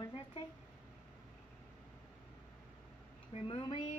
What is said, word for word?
What does that say? Remove me.